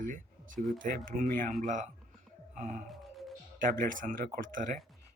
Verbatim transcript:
ಸಿಗುತ್ತೆ. ಬ್ರೂಮಿಯಾ ಆಮ್ಲ ಟ್ಯಾಬ್ಲೆಟ್ಸ್ ಅಂದರೆ ಕೊಡ್ತಾರೆ.